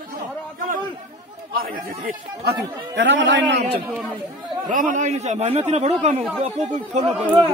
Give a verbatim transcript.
Ram line में Ram line से मैं तीन बड़ो काम है खोलना